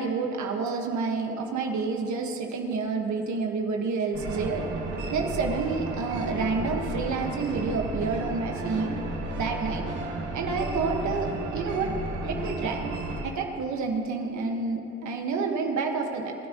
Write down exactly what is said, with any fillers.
devote hours my of my days just sitting here breathing everybody else's air. Then suddenly a random freelancing video appeared on my feed that night, and I thought, uh, you know what? Let me try. I can't lose anything, and I never went back after that.